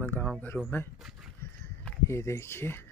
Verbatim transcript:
गांव घरों में ये देखिए